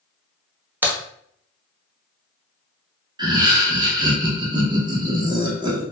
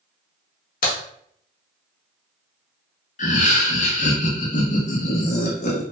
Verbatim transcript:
(no speech)